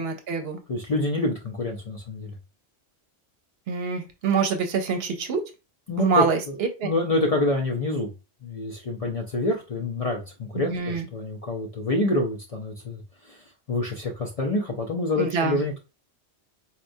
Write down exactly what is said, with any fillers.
От эго. То есть люди не любят конкуренцию на самом деле. М, может быть, совсем чуть-чуть, в Ну, малой это степени. ну, ну, это когда они внизу. Если подняться вверх, то им нравится конкуренция, М. что они у кого-то выигрывают, становятся выше всех остальных, а потом их задача, чтобы Да. уже никто